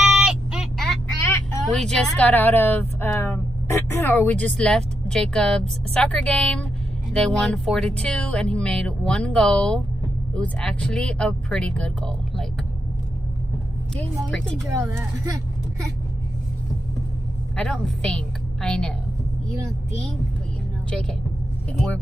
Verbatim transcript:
We just got out of, um, or we just left Jacob's soccer game. They won four to two, and he made one goal. It was actually a pretty good goal. Like, hey, Mom, you can draw that. I don't think I know. You don't think, but you know. J K. Okay. We're